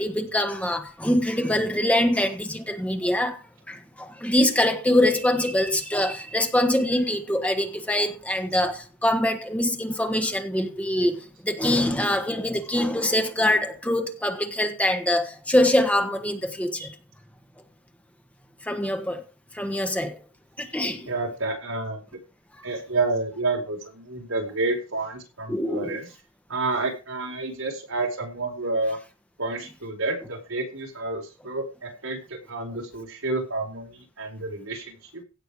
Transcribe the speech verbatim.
they become uh, incredible reliant and digital media. These collective responsibles to, responsibility to identify and uh, combat misinformation will be the key uh, will be the key to safeguard truth, public health, and uh, social harmony in the future. From your point, from your side. Yeah, tha- uh, th- yeah, yeah, yeah, Gautam, the great points from your end. Uh, I, I just add some more uh, points to that. The fake news also affect on the social harmony and the relationship.